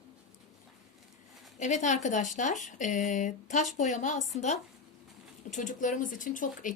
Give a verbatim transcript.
Evet arkadaşlar, e, taş boyama aslında çocuklarımız için çok